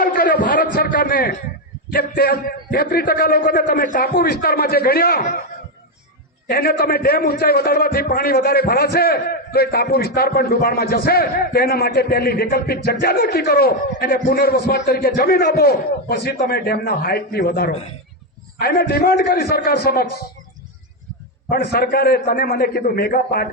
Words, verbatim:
કર્યો ભારત સરકારને કે તેત્રીસ ટકા લોકોને તમે ટાપુ વિસ્તારમાં જે ગણ્યા એને તમે ડેમ ઊંચાઈ વધારવાથી પાણી વધારે ભરાશે તો એ ટાપુ વિસ્તાર પણ ડૂબાણમાં જશે. તેના માટે પહેલી વૈકલ્પિક જગ્યા નક્કી કરો અને પુનર્વસવાટ તરીકે જમીન આપો, પછી તમે ડેમના હાઇટની વધારો. અમે ડિમાન્ડ કરી સરકાર સમક્ષ, પણ સરકારે તને મને કીધું મેગા પાર્ક